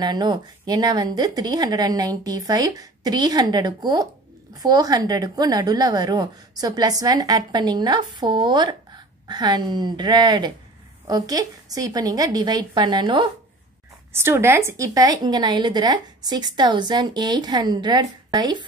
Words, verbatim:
பண்ணணும். ஏன்னா வந்து three hundred and ninety five three ஹண்ட்ரடுக்கும் four ஹண்ட்ரடுக்கும் நடுவில் வரும். ஸோ ப்ளஸ் ஒன் ஆட் பண்ணிங்கன்னா ஃபோர் ஹண்ட்ரட். ஓகே, ஸோ இப்போ நீங்கள் டிவைட் பண்ணணும். ஸ்டூடெண்ட்ஸ் இப்போ இங்கே நான் எழுதுகிறேன் six thousand eight hundred by